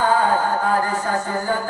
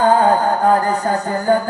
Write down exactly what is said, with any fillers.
আর সাজল